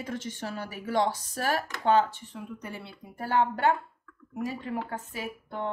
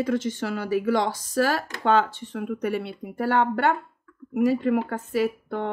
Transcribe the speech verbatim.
Dentro ci sono dei gloss, qua ci sono tutte le mie tinte labbra. Nel primo cassetto